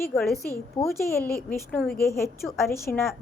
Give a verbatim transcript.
ಶುಚಿಗೊಳಿಸಿ ಪೂಜೆಯಲ್ಲಿ ವಿಷ್ಣುವಿಗೆ ಹೆಚ್ಚು ಅರಿಶಿನ